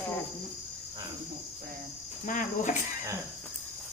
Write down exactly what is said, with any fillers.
หกแปดมากด้วย